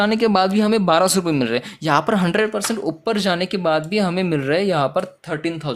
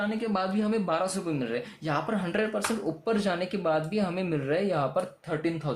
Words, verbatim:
जाने के बाद भी हमें बारह सौ रुपये मिल रहे हैं। यहाँ पर हंड्रेड परसेंट ऊपर जाने के बाद भी हमें मिल रहा है यहाँ पर थर्टीन थाउजेंड